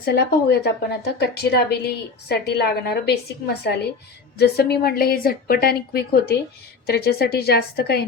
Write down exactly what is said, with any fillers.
चला पाहूयात आपण आता कच्ची दाबेलीसाठी लागणारे बेसिक मसाले. जसं मी म्हटलं हे झटपट आणि क्विक होते तर याच्यासाठी जास्त काही